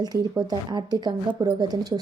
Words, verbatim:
తీరిపోతాయి, ఆర్థికంగా పురోగతిని చూస్తారు.